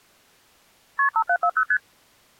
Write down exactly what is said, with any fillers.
(no speech)